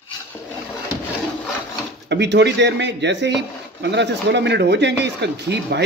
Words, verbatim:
अभी थोड़ी देर में जैसे ही पंद्रह से सोलह मिनट हो जाएंगे, इसका घी बाहर